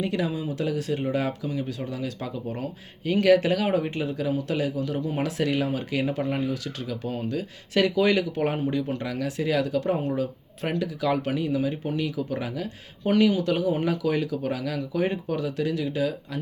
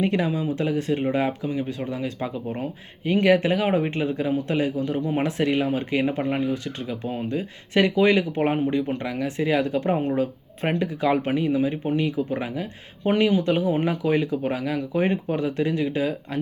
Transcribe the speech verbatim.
இன்றைக்கி நம்ம Muthazhagu சீரியலோட upcoming episode தாங்க பார்க்க போகிறோம். இங்கே திலகாவோட வீட்டில் இருக்கிற முத்தழகுக்கு வந்து ரொம்ப மனசு சரியில்லாமல் இருக்குது. என்ன பண்ணலான்னு யோசிச்சுட்டு இருக்கப்போ வந்து சரி கோயிலுக்கு போகலான்னு முடிவு பண்ணுறாங்க. சரி அதுக்கப்புறம் அவங்களோட ஃப்ரெண்டுக்கு கால் பண்ணி இந்த மாதிரி பொன்னியை கூப்பிட்றாங்க. பொன்னியும் முத்தழகும் ஒன்றா கோயிலுக்கு போகிறாங்க. அங்கே கோயிலுக்கு போகிறத தெரிஞ்சுக்கிட்டு